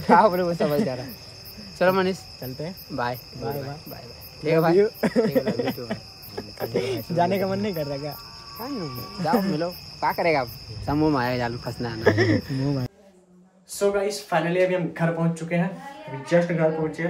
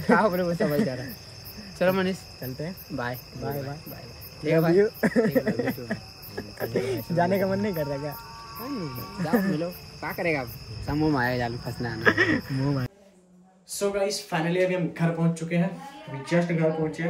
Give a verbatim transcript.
कहाँ बोले वो समझ जा रहा है। चलो मनीष चलते हैं, बाय बाय बाय बाय। जाने का मन नहीं कर रहा क्या? जाओ मिलो, क्या करेगा अब, सब मुँह माया जाल फंसना आना। सो गाइस फाइनली अभी हम घर पहुंच चुके हैं, अभी जस्ट घर पहुंचे।